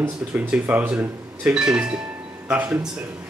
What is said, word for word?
Between two thousand two to Ashton.